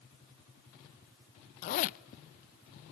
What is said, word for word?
(no speech)